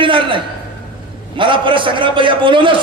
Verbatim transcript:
नाही. मला परत संग्राम भैया बोलवणार